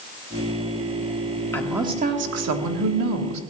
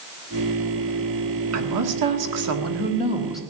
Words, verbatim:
I must ask someone who knows.